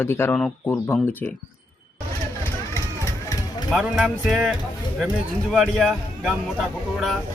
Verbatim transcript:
અધિકારોનો કુરભંગ છે। મારું નામ છે રમેશ ઝીંઝવાડિયા, ગામ મોટા કોટોડા।